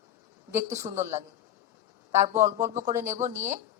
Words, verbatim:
দেখতে সুন্দর লাগে। তারপর অল্প অল্প করে নেব, নিয়ে